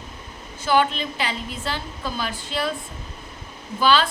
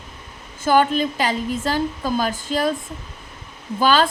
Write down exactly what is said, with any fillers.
short-lived television commercials, vast